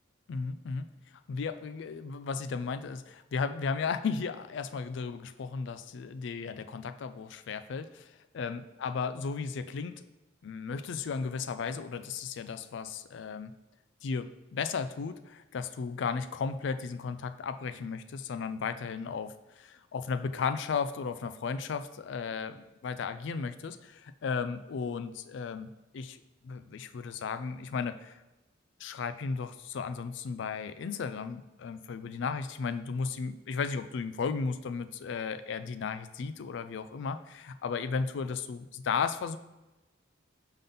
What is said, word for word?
Mhm, mhm. Wir äh, was ich da meinte, ist, wir haben wir haben ja eigentlich ja erst mal darüber gesprochen, dass dir ja der Kontaktabbruch schwerfällt. Ähm, aber so wie es ja klingt, möchtest du ja in gewisser Weise oder das ist ja das, was, ähm, dir besser tut, dass du gar nicht komplett diesen Kontakt abbrechen möchtest, sondern weiterhin auf auf 'ner Bekanntschaft oder auf 'ner Freundschaft, äh, weiter agieren möchtest. Ähm, und, ähm, ich w ich würde sagen ich meine, schreib ihm doch so ansonsten bei Instagram einfach über die Nachricht. Ich meine, du musst ihm ich weiß nicht, ob du ihm folgen musst, damit, äh, er die Nachricht sieht oder wie auch immer, aber eventuell, dass du da es versuchst